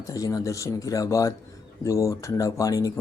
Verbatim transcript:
માતાજીના દર્શન કર્યા બાદ જુઓ ઠંડા પાણીની